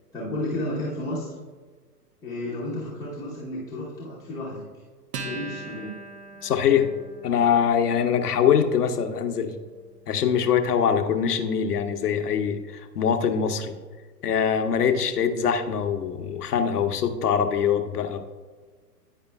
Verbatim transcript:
طب قول لي كده مكان في مصر إيه لو انت فكرت مثلا انك تروح تقعد فيه لوحدك تعيش مكان. صحيح. انا يعني انا حاولت مثلا انزل اشم شويه هوا على كورنيش النيل، يعني زي اي مواطن مصري. آه، ما لقيتش، لقيت زحمه وخنقه وصوت عربيات بقى.